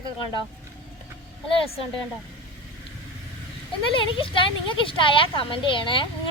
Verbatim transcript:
കണ്ടോ നല്ല രസമുണ്ട് കണ്ടോ. എന്നാലും എനിക്കിഷ്ടമായി, നിങ്ങൾക്ക് ഇഷ്ടമായാൽ കമൻറ്റ് ചെയ്യണേ.